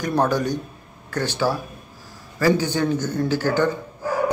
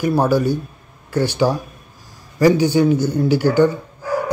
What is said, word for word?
model is Cresta. When this indicator